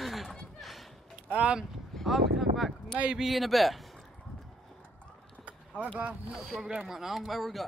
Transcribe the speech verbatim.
Um, I'll be coming back maybe in a bit. However, I'm not sure where we're going right now. Where are we going?